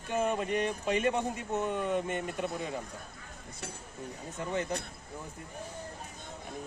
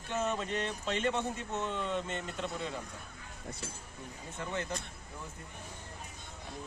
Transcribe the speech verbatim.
म्हणजे पहिलेपासून ती मित्र परिवार आमचा आणि सर्व येतात व्यवस्थित.